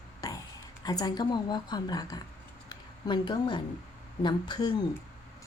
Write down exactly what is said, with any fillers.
แต่อาจารย์ก็มองว่าความรักอ่ะมันก็เหมือนน้ำผึ้ง